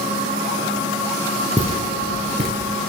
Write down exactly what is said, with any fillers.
(no speech)